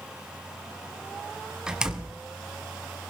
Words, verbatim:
(no speech)